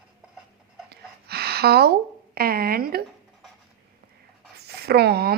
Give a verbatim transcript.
how and from